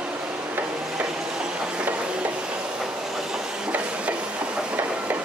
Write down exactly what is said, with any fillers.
(no speech)